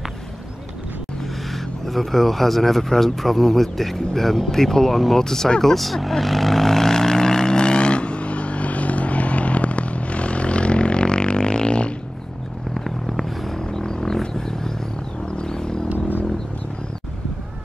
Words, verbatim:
Liverpool has an ever-present problem with dick, um, people on motorcycles.